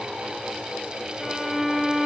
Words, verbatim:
(no speech)